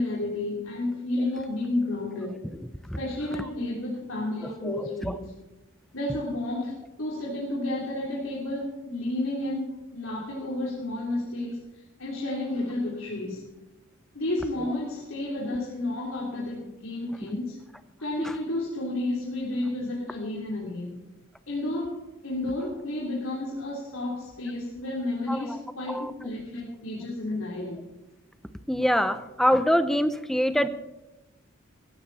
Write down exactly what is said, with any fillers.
reality and the feeling of being grounded, especially when played with family or close friends. There's a warmth to sitting together at a table, leaning in, laughing over small mistakes, and sharing little victories. These moments stay with us long after the game ends, turning into stories we revisit again and again. Indoor Indoor play becomes a soft space where memories quietly collect like pages in a diary. Yeah, outdoor games create a